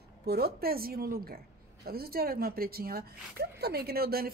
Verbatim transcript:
Por outro pezinho no lugar. Talvez eu tire uma pretinha lá. Porque também, que nem o Dani